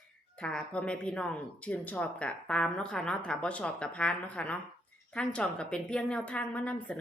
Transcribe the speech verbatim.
ถ้าพ่อแม่พี่น้องชื่นชอบก็ตามเนาะค่ะเนาะถ้าบ่ชอบก็ผ่านเนาะค่ะเนาะทางช่องก็เป็นเพียงแนวทางมานำเสนอ